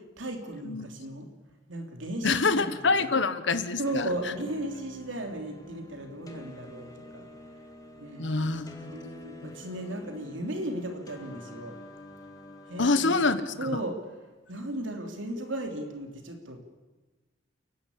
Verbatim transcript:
太古の昔のなんか原始時代太古の昔ですか。そう原始時代まで行ってみたらどうなんだろうとか、ね、あ私ねなんかね夢で見たことあるんですよ。ああそうなんですか。そうなんだろう先祖返りと思ってちょっと